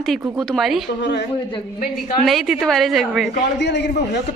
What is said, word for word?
थी कुकू तुम्हारी? नहीं थी तुम्हारे जग में।